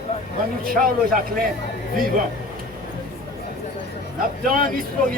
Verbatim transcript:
On nous Charles Jacqueline vivant. Nous avons une histoire